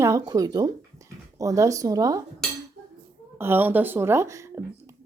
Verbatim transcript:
yağ koydum. Ondan sonra ondan sonra